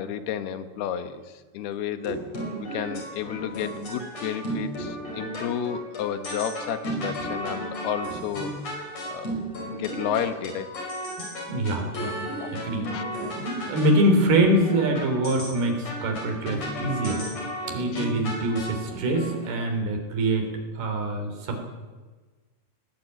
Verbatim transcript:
retain employees in a way that we can able to get good benefits, improve our job satisfaction, and also uh, get loyalty, right? Yeah, yeah, agree. Making friends at work makes corporate life easier. It reduces stress and create a